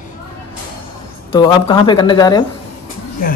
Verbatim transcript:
तो आप कहाँ पे करने जा रहे हो?